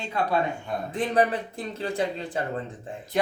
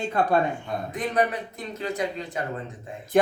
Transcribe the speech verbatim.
नहीं खा पा रहे हैं, दिन भर में तीन किलो चार किलो चावल बन जाता है।